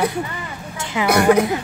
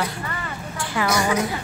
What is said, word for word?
town